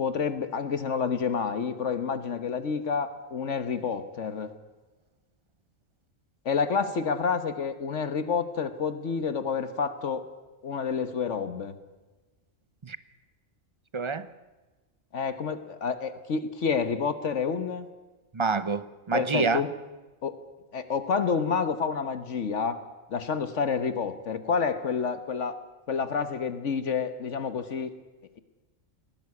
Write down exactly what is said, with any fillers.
potrebbe, anche se non la dice mai, però immagina che la dica, un Harry Potter. È la classica frase che un Harry Potter può dire dopo aver fatto una delle sue robe. Cioè? È come, è, chi, chi è Harry Potter? È un... Mago. Magia? Perfetto. O, è, o quando un mago fa una magia, lasciando stare Harry Potter, qual è quella, quella, quella frase che dice, diciamo così,